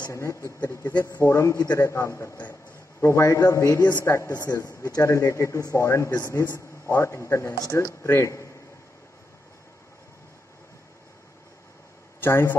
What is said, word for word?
है एक तरीके से फोरम की तरह काम करता है. Provide the various practices which are related to foreign business और इंटरनेशनल ट्रेड, चाहे